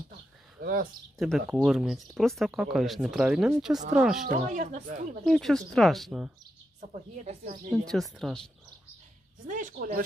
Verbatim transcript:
Тебе кормять. Ти просто какаєш неправильно. Нічого страшного. Нічого страшного. Нічого страшного. Знаєш, Коля,